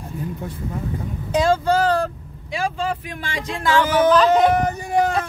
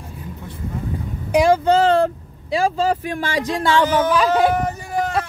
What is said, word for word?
Não pode filmar, calma. Eu vou, eu vou filmar de novo, vai.